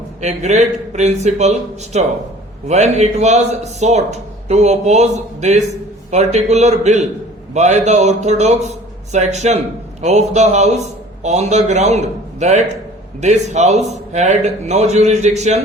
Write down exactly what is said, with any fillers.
A great principle stir. When it was sought to oppose this particular bill by the orthodox section of the House on the ground that this House had no jurisdiction